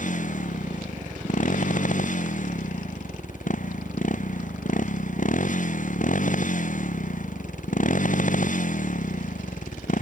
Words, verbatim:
(no speech)